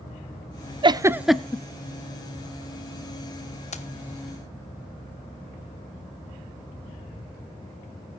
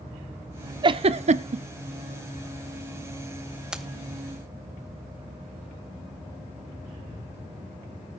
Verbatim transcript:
(no speech)